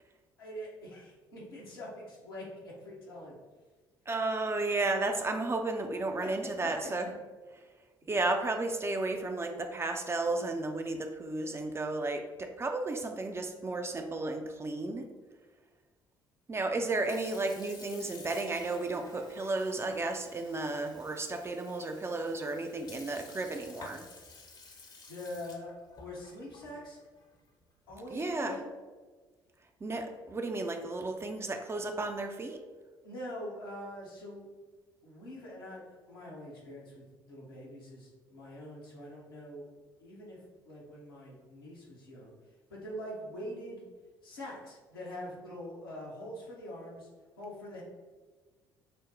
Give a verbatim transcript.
I needed some explaining every time. Oh yeah, that's, I'm hoping that we don't run into that, so yeah, I'll probably stay away from like the pastels and the Winnie the Poohs and go like, probably something just more simple and clean. Now, is there any like new things in bedding? I know we don't put pillows, I guess, in the, or stuffed animals or pillows or anything in the crib anymore. The, or sleep sacks? Always yeah. No, what do you mean, like the little things that close up on their feet? No, uh, so we've, and I, my only experience with little babies is my own, so I don't know, even if, like, when my niece was young, but they're like weighted sacks that have little uh, holes for the arms, hole for the